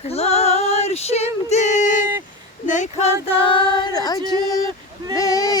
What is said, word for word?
Yapraklar şimdi ne kadar acı ve